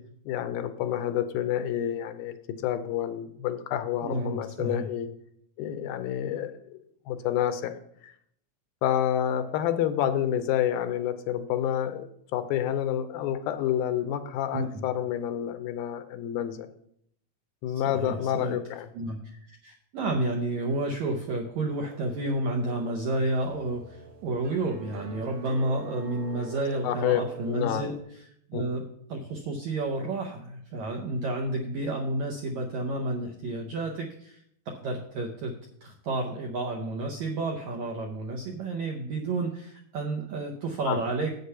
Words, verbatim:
يعني ربما هذا ثنائي يعني الكتاب وال والقهوة نعم ربما صحيح. ثنائي يعني متناسق. ف فهذه بعض المزايا يعني التي ربما تعطيها لنا ال الق ال المقهى نعم أكثر من ال من المنزل. ماذا صحيح، ما صحيح رأيك أتفق أنت؟ معك. نعم يعني هو شوف كل وحدة فيهم عندها مزايا و- وعيوب يعني ربما من مزايا صحيح، القهوة في نعم، المنزل آه، الخصوصية والراحة فأنت عندك بيئة مناسبة تماما لاحتياجاتك تقدر ت- ت- ت- تختار الإضاءة المناسبة الحرارة المناسبة يعني بدون أن آه، تفرض نعم. عليك